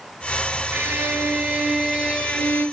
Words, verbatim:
(no speech)